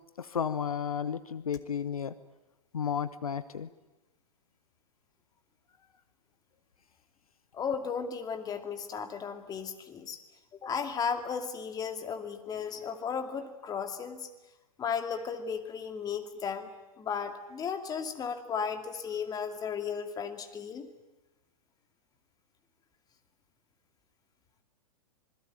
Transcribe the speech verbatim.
from a little bakery near Montmartre. Oh, don't even get me started on pastries. I have a serious a weakness for a good croissants. My local bakery makes them, but they are just not quite the same as the real French deal.